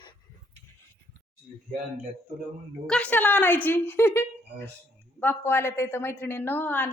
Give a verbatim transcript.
कशाला आणायची बाप्पू आल्या तर मैत्रिणींनो.